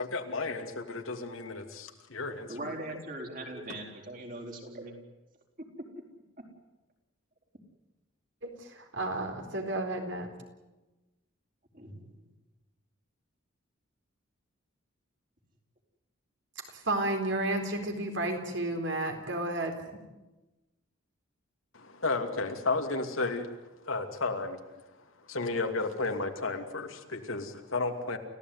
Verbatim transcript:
I've got my answer, but it doesn't mean that it's your answer. The right answer is Emma Vanny. Don't you know this already? uh, so go ahead, Matt. Fine, your answer could be right too, Matt. Go ahead. Oh, okay. So I was going to say uh, time. To me, I've got to plan my time first, because if I don't plan